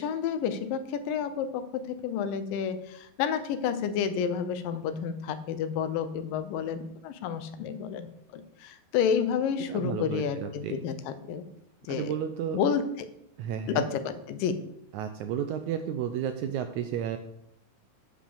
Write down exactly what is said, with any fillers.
নিঃসন্দেহে বেশিরভাগ ক্ষেত্রে অপর পক্ষ থেকে বলে যে, "না, না ঠিক আছে যে যেভাবে সম্বোধন থাকে যে বলো কিংবা বলেন, কোন সমস্যা নেই বলেন, বলেন।" তো এইভাবেই এটা শুরু ভালো করি বলেছেন আরকি আপনি। দ্বিধা থাকলেও যে আচ্ছা বলুন তো বলতে হ্যাঁ, হ্যাঁ। লজ্জা পাচ্ছে। জি। আচ্ছা বলুন তো আপনি আরকি বলতে চাচ্ছেন যে আপনি সে